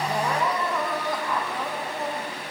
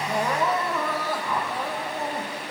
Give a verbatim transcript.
(no speech)